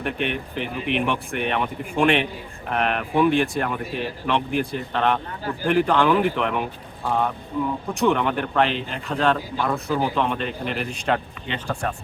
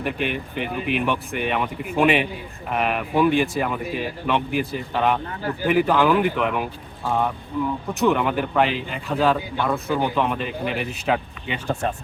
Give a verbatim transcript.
আমাদেরকে ফেসবুকে ইনবক্সে আমাদেরকে ফোনে ফোন দিয়েছে, আমাদেরকে নক দিয়েছে, তারা উদ্বেলিত আনন্দিত এবং প্রচুর আমাদের প্রায় এক হাজার বারোশোর মতো আমাদের এখানে রেজিস্টার্ড গেস্ট আছে।